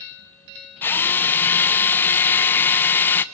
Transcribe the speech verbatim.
(no speech)